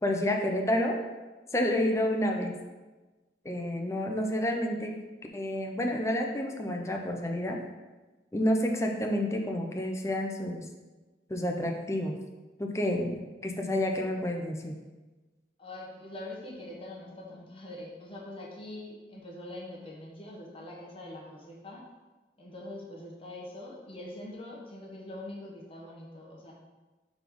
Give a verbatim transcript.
Pareciera Querétaro, solo he ido una vez. Eh, no, no sé realmente, qué, bueno, en realidad fuimos como a entrar por salida y no sé exactamente como qué sean sus, sus atractivos. ¿Tú qué, qué estás allá, qué me puedes decir? Ay, pues la verdad es que Querétaro no está tan padre. O sea, pues aquí empezó la independencia, o sea, está la Casa de la Josefa. Entonces, pues está eso. Y el centro siento que es lo único que está bonito. O sea,